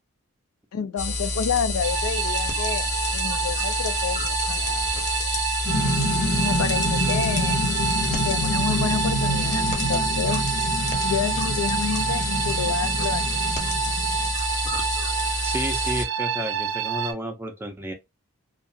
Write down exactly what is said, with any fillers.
Entonces, pues la verdad, yo te diría que iniciemos el proceso. O sea, me parece que, que es una muy buena oportunidad. Entonces, yo definitivamente en tu lugar lo haría. Sí, sí, es que, o sea, yo sé que es una buena oportunidad.